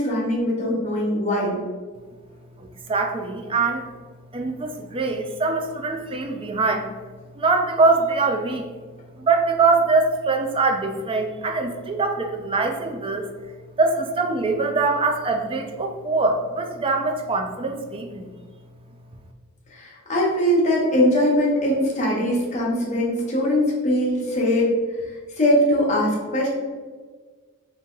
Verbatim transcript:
running without knowing why. Exactly, and in this race, some students feel behind not because they are weak, but because their strengths are different. And instead of recognizing this, the system labels them as average or poor, which damage confidence deeply. I feel that enjoyment in studies comes when students feel safe, safe to ask questions